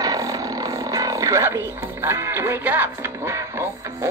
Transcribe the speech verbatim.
Grubby, uh, wake up. Oh, oh, oh.